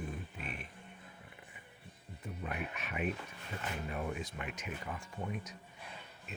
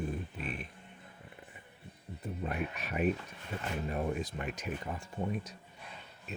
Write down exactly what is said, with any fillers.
the, the right height that I know is my takeoff point.